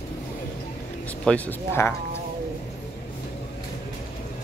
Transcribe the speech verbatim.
This place is packed.